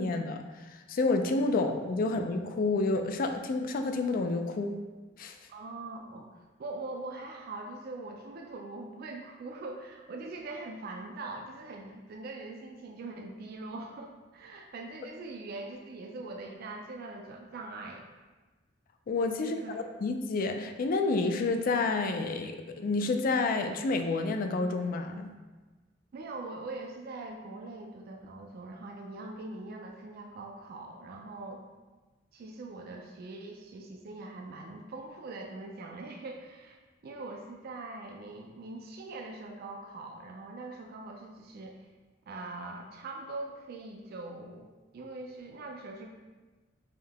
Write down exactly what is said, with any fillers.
念的，所以我听不懂，我就很容易哭，我就上听上课听不懂我就哭。哦，我我我我还好，就是我听不懂，我不会哭，我就觉得很烦躁，就是很整个人心情就很低落。反正就是语言，就是也是我的一大最大的障障碍。我其实能就是理解，诶，那你是在你是在去美国念的高中吗？没有，我我也是在国内读的高中，然后一样跟你一样的参加高考，然后其实我的学学习生涯还蛮丰富的，怎么讲嘞？因为我是在零零七年的时候高考，然后那个时候高考是只是啊、差不多可以走，因为是那个时候是